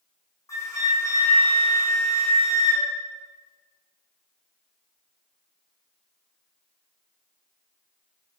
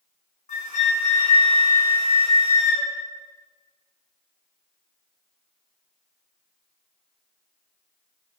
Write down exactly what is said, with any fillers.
(no speech)